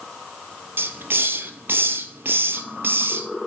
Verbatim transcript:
(no speech)